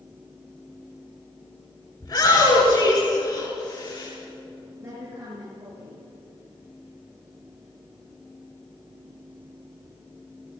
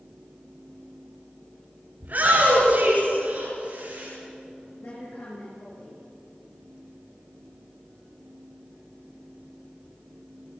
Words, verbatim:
Oh, jeez. That is coming in fully.